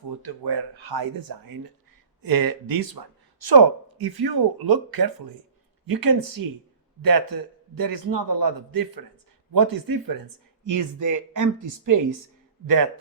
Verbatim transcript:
footwear, high design, uh, this one. So if you look carefully, you can see that uh, there is not a lot of difference. What is difference is the empty space that